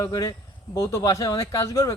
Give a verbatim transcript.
করে বউ তো বাসায় অনেক কাজ করবে,